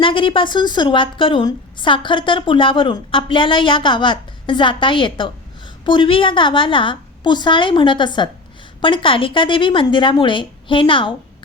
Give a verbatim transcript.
रत्नागिरीपासून सुरुवात करून साखरतर पुलावरून आपल्याला या गावात जाता येतं। पूर्वी या गावाला पुसाळे म्हणत असत, पण कालिका देवी मंदिरामुळे हे नाव